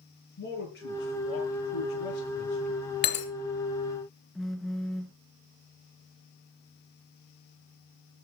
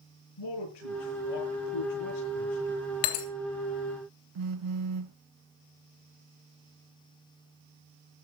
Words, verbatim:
Multitudes flocked towards Westminster. Mm-hmm.